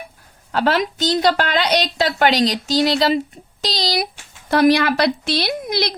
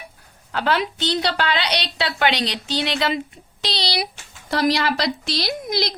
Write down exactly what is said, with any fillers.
अब हम तीन का पहाड़ा एक तक पढ़ेंगे। तीन एकम तीन, तो हम यहाँ पर तीन लिख